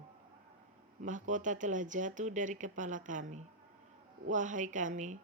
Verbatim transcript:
Mahkota telah jatuh dari kepala kami. Wahai kami,